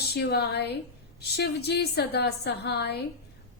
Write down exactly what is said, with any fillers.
शिवाय, शिवजी सदा सहाय,